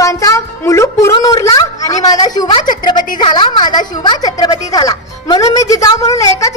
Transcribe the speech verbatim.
मुलूक पुरून उरला आणि माझा शुभा छत्रपती झाला, माझा शुभा छत्रपती झाला. म्हणून मी जिजाऊ म्हणून एकच